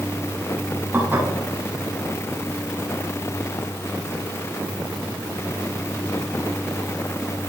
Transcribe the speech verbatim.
(no speech)